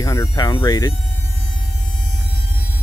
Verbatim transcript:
three hundred pound rated.